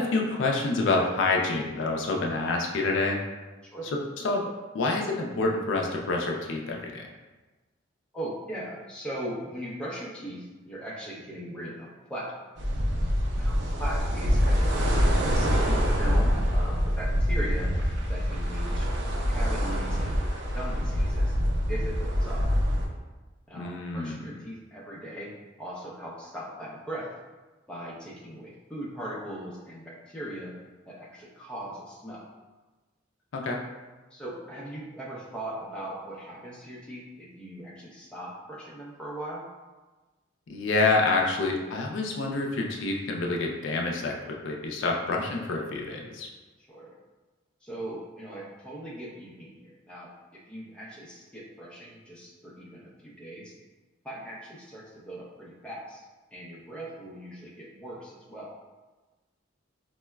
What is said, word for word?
A few questions about hygiene that I was hoping to ask you today. Sure. So, first off, why is it important for us to brush our teeth every day? Oh, yeah. So when you brush your teeth, you're actually getting rid of plaque. Now, plaque is kind of a sticky film of bacteria that can lead to cavities and gum diseases if it builds up. Now, brushing your teeth Mm, every day also helps stop bad breath by taking away food particles and bacteria that actually cause a smell. okay. So, have you ever thought about what happens to your teeth if you actually stop brushing them for a while? Yeah, actually, I always wonder if your teeth can really get damaged that quickly if you stop brushing for a few days. Sure. So, you know, I totally get what you mean here. Now, if you actually skip brushing just for even a few days, plaque actually starts to build up pretty fast, and your breath will usually get worse as well.